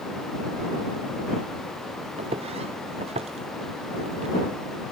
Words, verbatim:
(no speech)